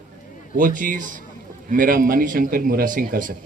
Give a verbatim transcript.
वो चीज़ मेरा मणिशंकर मुरासिंह कर सकते।